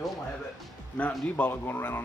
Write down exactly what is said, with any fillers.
I have that Mountain Dew bottle going around on